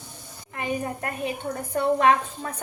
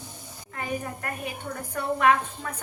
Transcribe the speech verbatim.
आणि आता हे थोडंसं वाफ मसाला